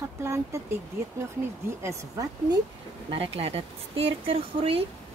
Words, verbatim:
geplant het. Ek weet nog nie wie is wat nie, maar ek laat dit sterker groei.